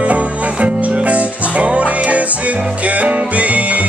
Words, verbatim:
Just as phony as it can be.